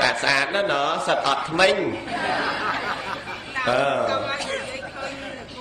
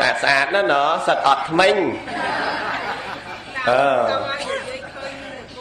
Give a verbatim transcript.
อาสาดนั่นเนาะสัตว์อดทมิงเออ